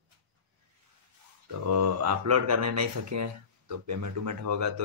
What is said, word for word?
तो अपलोड करने नहीं सके तो पेमेंट उमेंट होगा तो